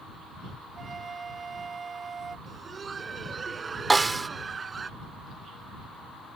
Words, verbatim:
(no speech)